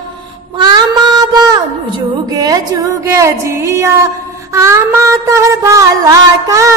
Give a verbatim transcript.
आमा बानु जुगे जुगे जिया आमा तोहर बाला का